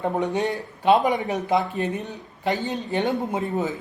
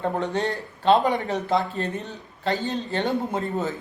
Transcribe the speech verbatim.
பொழுது காவலர்கள் தாக்கியதில் கையில் எலும்பு முறிவு